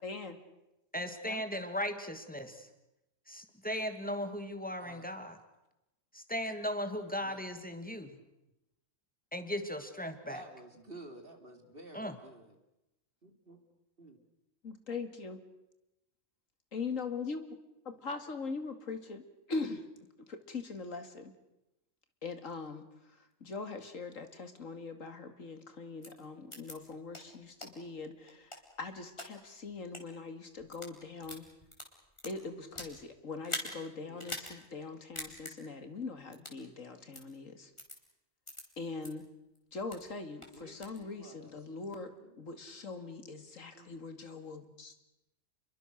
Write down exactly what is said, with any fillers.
Stand. And stand in righteousness. Stand knowing who you are in God. Stand knowing who God is in you. And get your strength back. That was good. That was very mm. good. Thank you. And you know, when you, Apostle, when you were preaching, teaching the lesson, and um, Joe had shared that testimony about her being clean, um, you know, from where she used to be, and I just kept seeing when I used to go down, it, it was crazy. When I used to go down into downtown Cincinnati, we know how big downtown is. And Joe will tell you, for some reason, the Lord would show me exactly where Joe was.